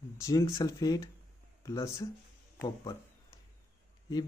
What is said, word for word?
Zinc sulphate plus copper. ये